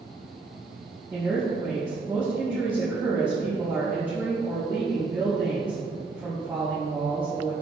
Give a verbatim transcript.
In earthquakes, most injuries occur as people are entering or leaving buildings, from falling walls,